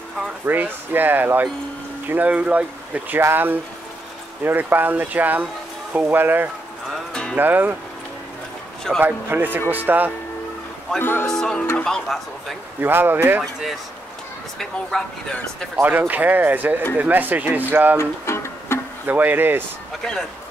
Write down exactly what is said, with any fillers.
Reese, yeah, like, do you know, like, the Jam? You know the band The Jam? Paul Weller? No. No? Shall about I? Political stuff? I wrote a song about that sort of thing. You have, have you? I did. It's a bit more rappy though, it's a different I don't care, it's a, the message is um, the way it is. Okay then.